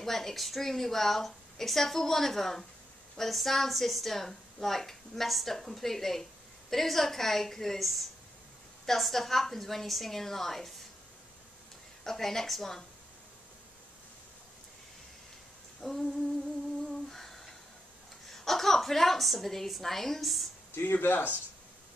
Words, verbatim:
went extremely well, except for one of them, where the sound system like messed up completely. But it was okay, because that stuff happens when you sing in live. Okay, next one. Ooh. I can't pronounce some of these names. Do your best.